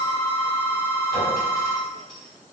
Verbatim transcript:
(no speech)